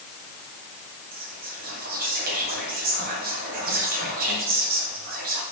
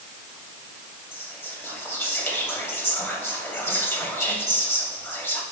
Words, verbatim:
Just in case you change this.